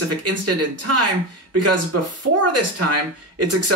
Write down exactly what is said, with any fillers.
specific instant in time, because before this time, it's accelerated